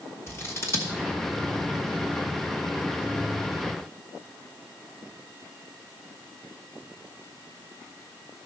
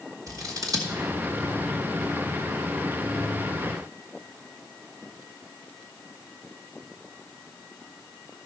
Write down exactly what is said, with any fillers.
(no speech)